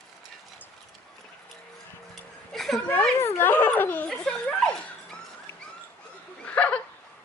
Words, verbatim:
It's a rice. It's a rice.